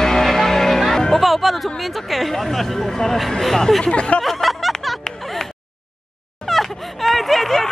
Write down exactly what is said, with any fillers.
오빠 오빠도 좀비인 척해. 왔다 시고 살았습니다. 뒤에 뒤에